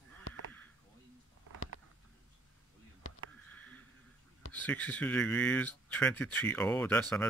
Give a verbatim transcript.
sixty-two degrees, twenty-three. Oh, that's another